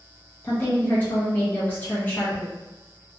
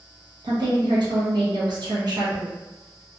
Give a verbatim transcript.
Something in her tone made Noakes turn sharply.